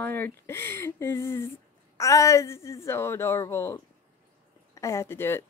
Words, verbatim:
This is, ah, this is so adorable. I have to do it.